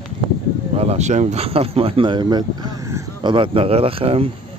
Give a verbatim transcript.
וואלה, השם כבר, למען האמת. עוד מעט נראה לכם.